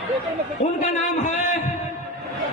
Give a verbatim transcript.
उनका नाम है